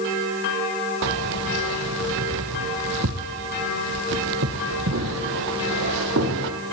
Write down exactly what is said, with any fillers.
(no speech)